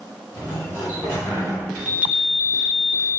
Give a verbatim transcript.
(no speech)